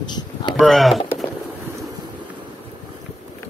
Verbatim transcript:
Bruh.